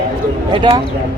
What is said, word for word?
এটা